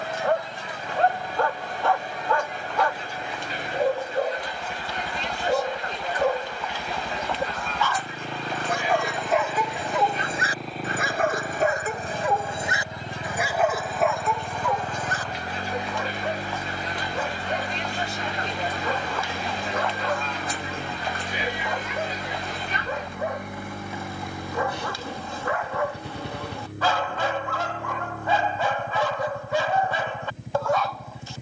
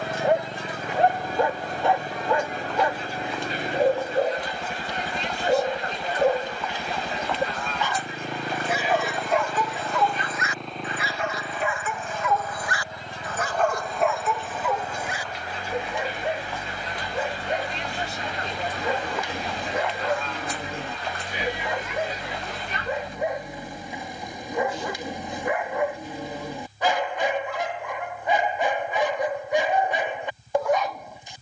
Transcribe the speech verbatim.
(no speech)